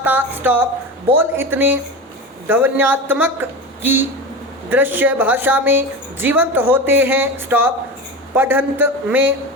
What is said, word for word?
Stop बोल इतनी ध्वन्यात्मक की दृश्य भाषा में जीवंत होते हैं। स्टॉप पढ़ंत में